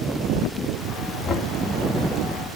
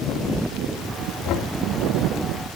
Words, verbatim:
(no speech)